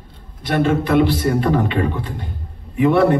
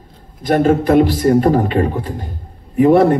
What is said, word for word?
ಜನರಿಗೆ ತಲುಪಿಸಿ ಅಂತ ನಾನು ಕೇಳ್ಕೊತೀನಿ. ಯುವ